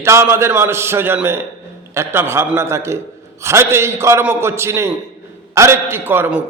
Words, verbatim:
এটা আমাদের মনুষ্য জন্মে একটা ভাবনা থাকে, হয়তো এই কর্ম করছি নেই আরেকটি কর্ম